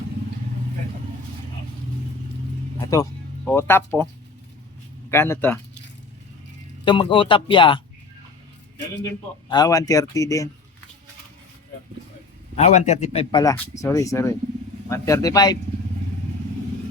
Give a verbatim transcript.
Ito, otap po. Kano to? Ito mag-otap ya. Ganun din po. Ah, one thirty din. Ah, one thirty-five pala. Sorry, sorry. one thirty-five.